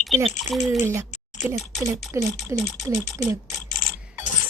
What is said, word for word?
Glöck, glöck, glöck, glöck, glöck, glöck, glöck, glöck.